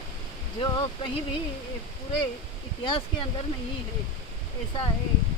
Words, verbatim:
जो कहीं भी पूरे इतिहास के अंदर नहीं है, ऐसा है